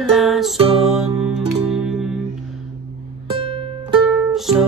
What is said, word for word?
là son.